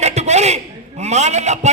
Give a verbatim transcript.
కట్టుకొని మాలల